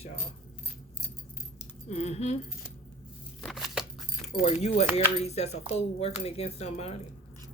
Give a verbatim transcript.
y'all. Mm-hmm. Or you a Aries that's a fool working against somebody.